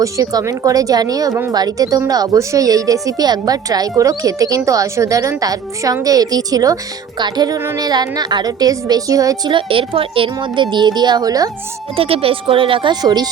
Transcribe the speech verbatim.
অবশ্যই কমেন্ট করে জানিও এবং বাড়িতে তোমরা অবশ্যই এই রেসিপি একবার ট্রাই করো, খেতে কিন্তু অসাধারণ। তার সঙ্গে এটি ছিল কাঠের উনুনে রান্না, আরও টেস্ট বেশি হয়েছিল। এরপর এর মধ্যে দিয়ে দেওয়া হলো থেকে পেস্ট করে রাখা সরিষা